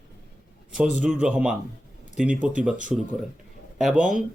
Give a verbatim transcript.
ফজলুর রহমান তিনি প্রতিবাদ শুরু করেন এবং